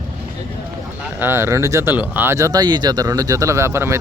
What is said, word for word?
రెండు జతలు, ఆ జత ఈ జత రెండు జతల వ్యాపారం అయితే